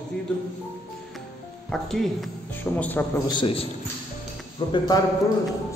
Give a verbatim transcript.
vidro. Aqui, deixa eu mostrar para vocês. O proprietário, por